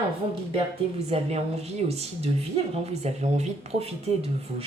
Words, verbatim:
Enfant de liberté, vous avez envie aussi de vivre, hein, vous avez envie de profiter de vos